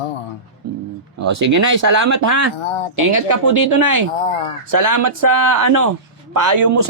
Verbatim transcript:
Oo. Hmm. O, sige, Nay. Salamat, ha? Oh, Ingat ka po dito, Nay. Oh. Salamat sa, ano, payo mo sa